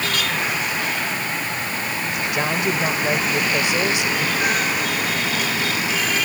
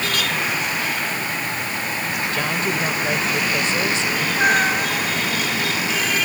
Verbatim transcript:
John did not like witnesses.